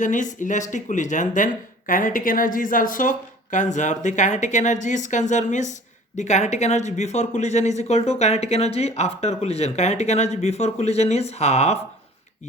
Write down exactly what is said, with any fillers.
is elastic collision, then kinetic energy is also conserved. The kinetic energy is conserved means the kinetic energy before collision is equal to kinetic energy after collision. Kinetic energy before collision is half